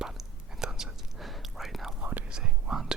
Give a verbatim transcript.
But entonces, right now, how do you say one, two?